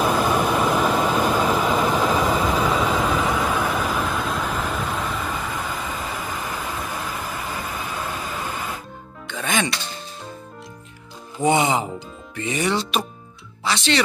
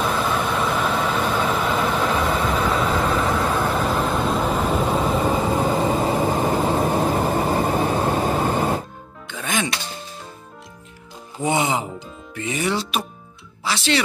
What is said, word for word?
Keren. Wow, mobil truk pasir.